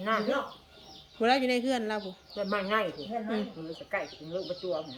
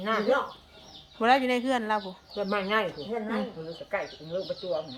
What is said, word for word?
ง่ายเนาะพอแล้วอยู่ในเพื่อนเราปุ๊เพื่อนแม่ง่ายปุ๊เพื่อนง่ายปุ๊จะใกล้ถึงลูกประจวบ